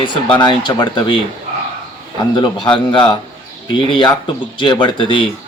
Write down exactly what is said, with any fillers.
కేసులు బనాయించబడుతుంది. అందులో భాగంగా పీడీ యాక్ట్ బుక్ చేయబడుతుంది.